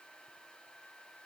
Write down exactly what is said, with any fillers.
(no speech)